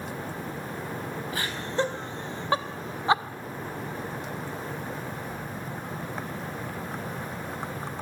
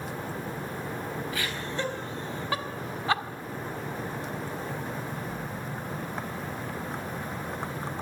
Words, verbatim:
(no speech)